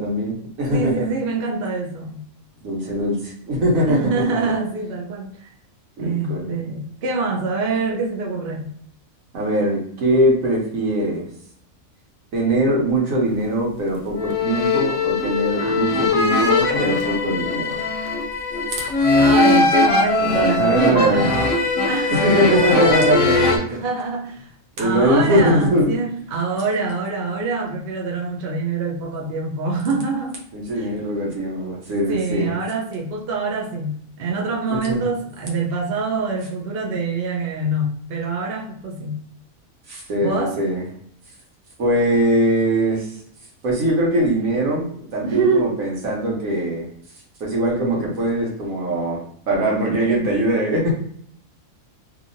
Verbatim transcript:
también. Sí, sí, sí, me encanta eso. Dulce, dulce. Sí, tal cual. Este, ¿qué más? A ver, ¿qué se te ocurre? A ver, ¿qué prefieres? ¿Tener mucho dinero pero poco tiempo o tener mucho tiempo pero poco dinero? Ay, qué momento. Ahora, ahora, ahora prefiero tener mucho dinero y poco tiempo. Mucho dinero y poco tiempo. Sí, sí, sí, ahora sí, justo ahora sí. En otros momentos del pasado o del futuro te diría que no, pero ahora justo sí. Sí, ¿vos? Sí. Pues, pues sí, yo creo que dinero, también como pensando que, pues igual como que puedes como pagar porque alguien te ayude